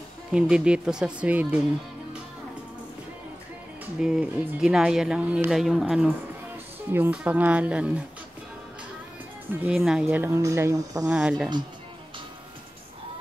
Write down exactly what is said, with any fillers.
Hindi dito sa Sweden. Di, ginaya lang nila yung ano, yung pangalan. Ginaya lang nila yung pangalan.